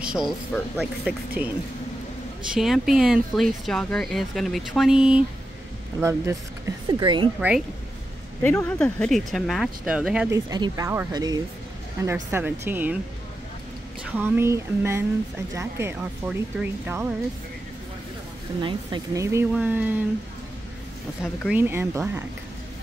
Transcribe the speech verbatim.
Shoals for like sixteen. Champion fleece jogger is going to be twenty. I love this. It's a green, right? They don't have the hoodie to match though. They have these Eddie Bauer hoodies and they're seventeen. Tommy men's a jacket are forty-three dollars. A nice like navy one. Let's have a green and black.